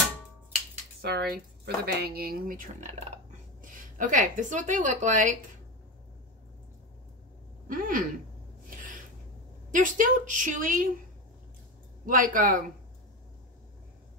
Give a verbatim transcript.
Sorry for the banging. Let me turn that up. Okay, this is what they look like. Mmm. They're still chewy, like um,